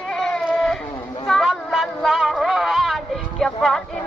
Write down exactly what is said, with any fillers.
صلى الله عليك يا فاطمة.